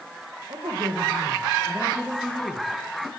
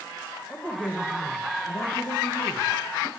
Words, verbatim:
Apa dia begini? Ada apa begini?